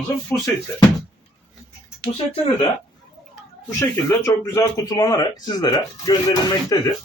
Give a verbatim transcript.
puseti. Pusetini de bu şekilde çok güzel kutulanarak sizlere gönderilmektedir.